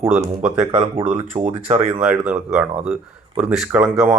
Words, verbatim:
കൂടുതൽ മുമ്പത്തേക്കാളും കൂടുതൽ ചോദിച്ചറിയുന്നതായിട്ട് നിങ്ങൾക്ക് കാണും. അത് ഒരു നിഷ്കളങ്കമായ